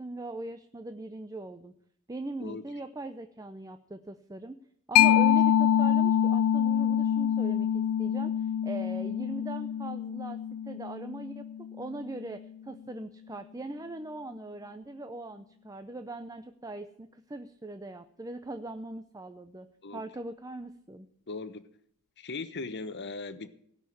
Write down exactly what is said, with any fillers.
Sonra o yarışmada birinci oldum. Benim miydi? Yapay zekanın yaptığı tasarım. Ama öyle bir tasarlamış ki aslında burada, burada şunu söylemek isteyeceğim. Ee, yirmiden fazla sitede arama yapıp ona göre tasarım çıkarttı. Yani hemen o an öğrendi ve o an çıkardı ve benden çok daha iyisini kısa bir sürede yaptı ve de kazanmamı sağladı. Doğrudur. Farka bakar mısın? Doğrudur. Şeyi söyleyeceğim. E, bir